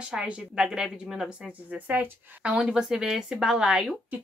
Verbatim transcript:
charge da greve de mil novecentos e dezessete, onde você vê esse balaio que